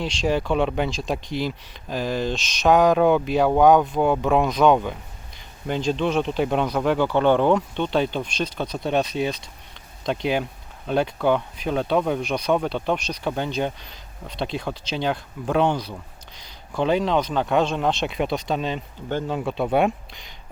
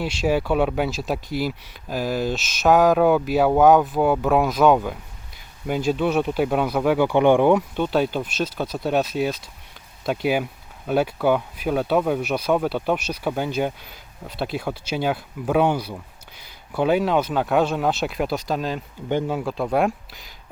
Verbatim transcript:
się kolor będzie taki szaro-białawo-brązowy. Będzie dużo tutaj brązowego koloru. Tutaj to wszystko, co teraz jest takie lekko fioletowe, wrzosowe, to to wszystko będzie w takich odcieniach brązu. Kolejna oznaka, że nasze kwiatostany będą gotowe,